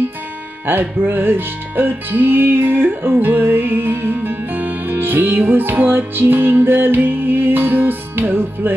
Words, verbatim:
I brushed a tear away. She was watching the little snowflake